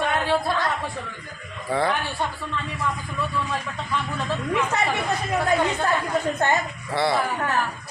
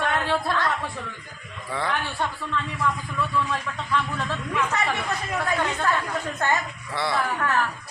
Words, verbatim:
चार दिवस झालं वापस आलो. चार दिवसापासून आम्ही वापस आलो. दोन वाजेपर्यंत थांबून आलो.